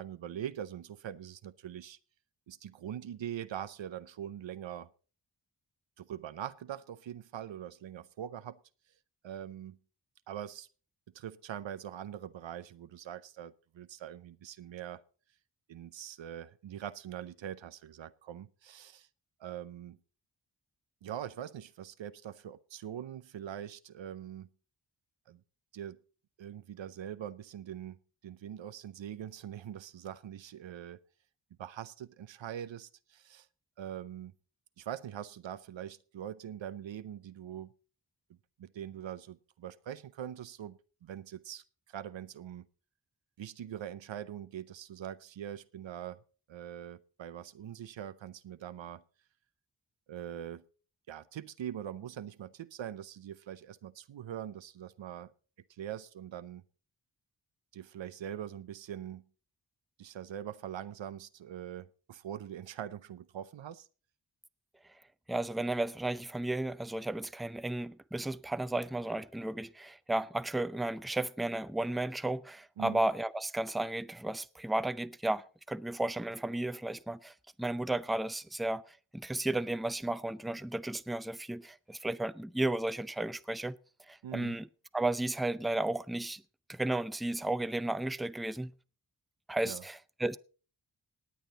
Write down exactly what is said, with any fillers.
lange überlegt. Also, insofern ist es natürlich ist die Grundidee da hast du ja dann schon länger drüber nachgedacht auf jeden Fall oder es länger vorgehabt. Ähm, aber es betrifft scheinbar jetzt auch andere Bereiche, wo du sagst, da du willst da irgendwie 'n bisschen mehr ins äh, in die Rationalität, hast du gesagt, kommen. Ähm, ja, ich weiß nicht, was gäb's da für Optionen? Vielleicht, ähm, äh, dir irgendwie da selber 'n bisschen den den Wind aus den Segeln zu nehmen, dass du Sachen nicht, äh, überhastet entscheidest. Ähm, ich weiß nicht, hast du da vielleicht Leute in deinem Leben, die du mit denen du da so drüber sprechen könntest, so wenn's jetzt grade wenn's um wichtigere Entscheidungen geht, dass du sagst: „Hier, ich bin da, äh, bei was unsicher. Kannst du mir da mal, äh, ja, Tipps geben?“ Oder muss ja nicht mal Tipps sein, dass sie dir vielleicht erst mal zuhören, dass du das mal erklärst und dann dir vielleicht selber so 'n bisschen dich da selber verlangsamst, äh, bevor du die Entscheidung schon getroffen hast? Ja, also wenn, dann wär's wahrscheinlich die Familie. Also, ich habe jetzt keinen engen Businesspartner, sage ich mal, sondern ich bin wirklich, ja, aktuell in meinem Geschäft mehr 'ne One-Man-Show. Mhm. Aber ja, was das Ganze angeht, was privat angeht, ja, ich könnte mir vorstellen, meine Familie vielleicht mal meine Mutter grade ist sehr interessiert an dem, was ich mache und untersch unterstützt mich auch sehr viel, dass ich vielleicht mal mit ihr über solche Entscheidungen spreche. Mhm. Ähm, aber sie ist halt leider auch nicht drinnen und sie ist auch ihr Leben lang angestellt gewesen. Heißt, Ja. äh